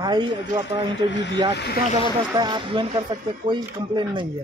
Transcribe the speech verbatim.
भाई जो अपना इंटरव्यू दिया कितना ज़बरदस्त है, आप ज्वाइन कर सकते, कोई कंप्लेन नहीं है।